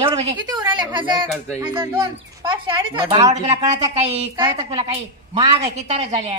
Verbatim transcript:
एवढं म्हणजे किती उराले? हजार हजार दोन पाचशे अडीच हजार. कळत काही कळत तुला काही महाग आहे किती झाले?